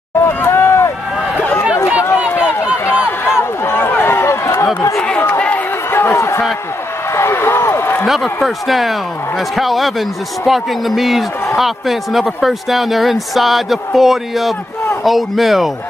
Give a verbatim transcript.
Evans. First tackle. Another first down as Kyle Evans is sparking the Meade offense. Another first down. They're inside the forty of Old Mill.